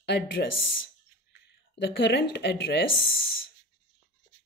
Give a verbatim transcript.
address. The current address